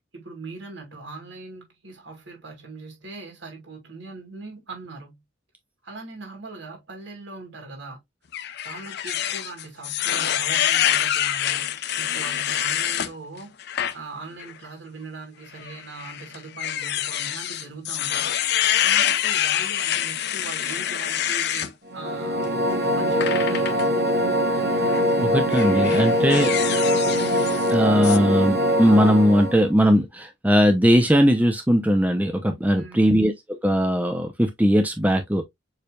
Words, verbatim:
ఇప్పుడు మీరన్నట్టు ఆన్‌లైన్‌కి సాఫ్ట్‌వేర్ పరిచయం చేస్తే సరిపోతుంది అని అన్నారు. అలానే నార్మల్‌గా పల్లెల్లో ఉంటారు గదా! వాళ్ళకి ఎక్కువగా అంటే సాఫ్ట్‌వేర్ అవగాహన లేకపోవడం, ఇప్పుడు ఆన్‌లైన్‌లో ఆహ్, ఆన్‌లైన్ క్లాసులు వినడానికి సరైన అంటే సదుపాయం లేకపోవడం ఇలాంటివి జరుగుతా ఉంటాయి. కాబట్టి వాళ్ళు అంటే నెక్స్ట్ వాళ్ళు ఏం చేయడానికి ఆహ్, ఒకటండి. అంటే ఆహ్, మనము అంటే మనం ఆహ్, దేశాన్ని చూసుకుంటుండండి. ఒక ఆహ్, హ్మ్. ప్రీవియస్ ఒక యాభై ఇయర్స్ బ్యాక్